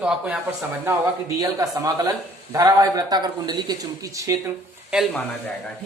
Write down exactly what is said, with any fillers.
तो आपको यहाँ पर समझना होगा कि डीएल का समाकलन धारावाहिक वृत्ताकार कुंडली के चुंबकीय क्षेत्र एल माना जाएगा।